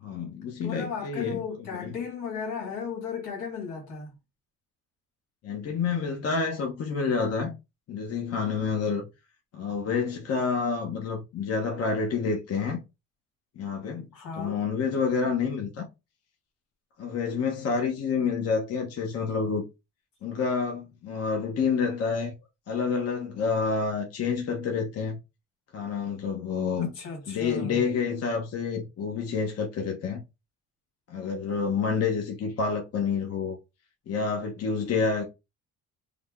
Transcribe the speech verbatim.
हाँ, उसी तो मतलब टाइप का आपका ही है जो कपड़े। कैंटीन वगैरह है उधर क्या क्या मिल जाता है? कैंटीन में मिलता है, सब कुछ मिल जाता है। जैसे कि खाने में अगर वेज का मतलब ज्यादा प्रायोरिटी देते हैं यहाँ पे, तो हाँ। नॉन वेज वगैरह नहीं मिलता। वेज में सारी चीजें मिल जाती हैं अच्छे से, मतलब रू- उनका रूटीन रहता है, अलग अलग चेंज करते रहते हैं खाना, मतलब अच्छा डे अच्छा। डे के हिसाब से वो भी चेंज करते रहते हैं। अगर मंडे जैसे कि पालक पनीर हो, या फिर ट्यूसडे